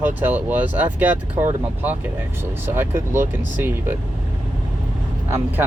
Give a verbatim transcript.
hotel it was. I've got the card in my pocket actually, so I could look and see, but I'm kind